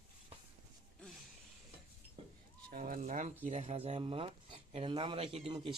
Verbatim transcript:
শালার নাম কি রাখা যায় আম্মা? এটার নাম রাখি দিমু কি